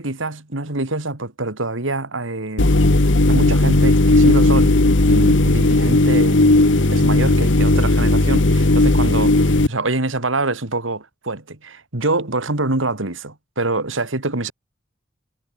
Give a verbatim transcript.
quizás no es religiosa, pues, pero todavía eh, hay mucha gente que sí lo son, y gente es mayor que de otra generación, entonces cuando o sea, oyen esa palabra es un poco fuerte. Yo, por ejemplo, nunca la utilizo, pero o sea, es cierto que mis